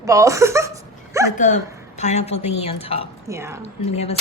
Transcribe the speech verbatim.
ball. With the pineapple thingy on top. Yeah. And then we have a